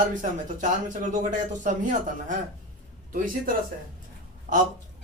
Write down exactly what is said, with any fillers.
चार भी सम है तो चार में से अगर दो घटेगा तो सम ही आता ना है। तो इसी तरह से अब